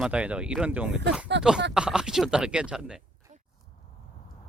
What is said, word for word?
마당에다가 이런 데 오면 또, 또 아쉬웠다라 괜찮네.